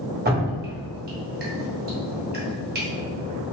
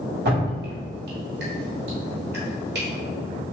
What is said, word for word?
(no speech)